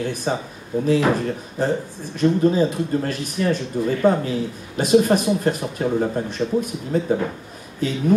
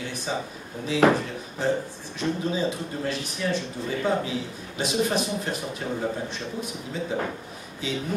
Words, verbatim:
Ça. On est, je, euh, je vais vous donner un truc de magicien, je ne devrais pas, mais la seule façon de faire sortir le lapin du chapeau, c'est d'y mettre d'abord. Et nous,